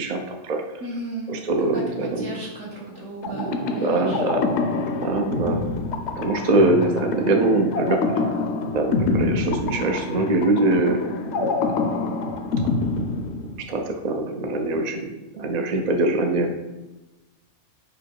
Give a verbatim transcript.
Чем-то про Мгм. что, Какая-то э поддержка друг друга, Да, помощь. да, да, да. Потому что, не знаю, я, ну, например, да, например, если скучаешь, многие люди в Штатах, да, например, они очень они вообще не поддерживают, они